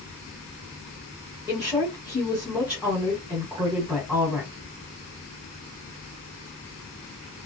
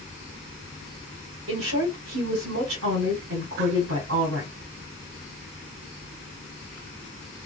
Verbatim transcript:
In short, he was much honored and courted by all ranks.